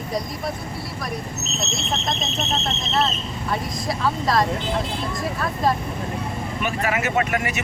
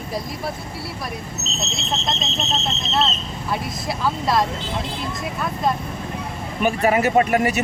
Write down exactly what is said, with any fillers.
गल्लीपासून दिल्लीपर्यंत सगळी सत्ता त्यांच्याच हातात आहे ना. अडीचशे आमदार आणि तीनशे खासदार. मग जरांगे पाटलांनी जी